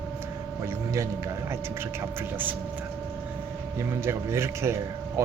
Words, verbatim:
뭐 육 년인가요? 하여튼 그렇게 안 풀렸습니다. 이 문제가 왜 이렇게